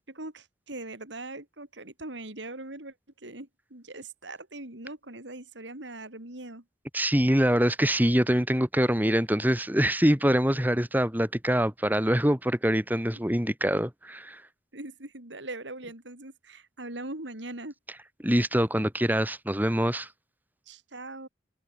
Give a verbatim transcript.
Yo como que de verdad, como que ahorita me iré a dormir porque ya es tarde y no, con esa historia me va a dar miedo. Sí, la verdad es que sí, yo también tengo que dormir, entonces sí, podremos dejar esta plática para luego porque ahorita no es muy indicado. Sí, sí, dale, Braulio, entonces hablamos mañana. Listo, cuando quieras, nos vemos. Chao.